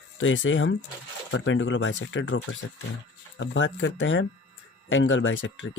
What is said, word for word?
तो ऐसे हम परपेंडिकुलर बाइसेक्टर ड्रॉ कर सकते हैं। अब बात करते हैं एंगल बाइसेक्टर की।